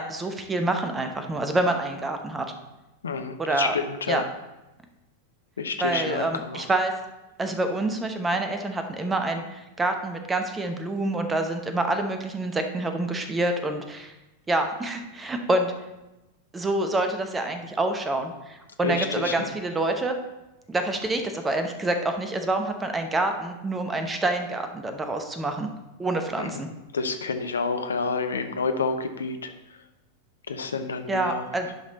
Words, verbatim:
so viel machen einfach nur, also wenn man einen Garten hat. Mhm, das Oder stimmt, ja. ja, Richtig, Weil, ja, ähm, ich genau. weiß, also bei uns zum Beispiel, meine Eltern hatten immer einen Garten mit ganz vielen Blumen und da sind immer alle möglichen Insekten herumgeschwirrt und ja, und so sollte das ja eigentlich ausschauen. Und dann gibt es aber Richtig, ganz ja. viele Leute, da verstehe ich das aber ehrlich gesagt auch nicht. Also warum hat man einen Garten, nur um einen Steingarten dann daraus zu machen, ohne Pflanzen? Das kenne ich auch, ja, im im Neubaugebiet. Das sind dann Ja, ja, also